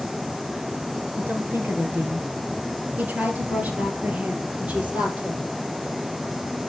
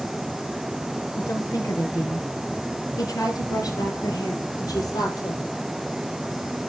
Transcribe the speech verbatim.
Don't think of it, dear. He tried to brush back her hair, and she slapped him.